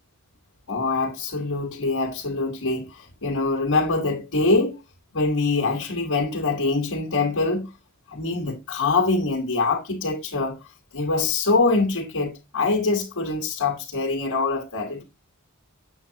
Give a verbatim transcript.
Oh, absolutely, absolutely. You know, remember that day when we actually went to that ancient temple? I mean, the carving and the architecture, they were so intricate. I just couldn't stop staring at all of that. It